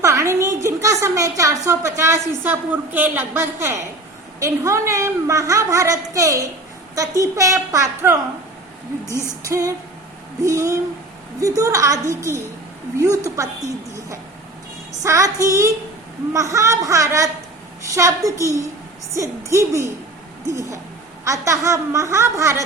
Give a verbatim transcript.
पाणिनि, जिनका समय चार सौ पचास ईसा पूर्व के लगभग है, इन्होंने महाभारत के कतिपय पात्रों युधिष्ठिर, भीम, विदुर आदि की व्युत्पत्ति दी है। साथ ही महाभारत शब्द की सिद्धि भी दी है। अतः महाभारत